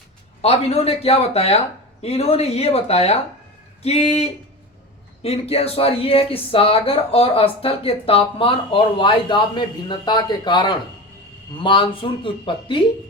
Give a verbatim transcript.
अब इन्होंने क्या बताया, इन्होंने ये बताया कि इनके अनुसार ये है कि सागर और स्थल के तापमान और वायु दाब में भिन्नता के कारण मानसून की उत्पत्ति